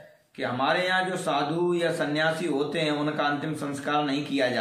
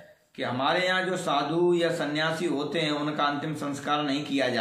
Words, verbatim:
कि हमारे यहाँ जो साधु या सन्यासी होते हैं उनका अंतिम संस्कार नहीं किया जाता।